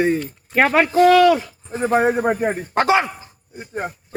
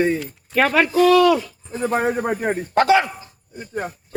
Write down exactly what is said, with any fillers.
क्या बार कर? এই যে ভাই এই যে ভাই টিয়াডি। পাকন। এইটা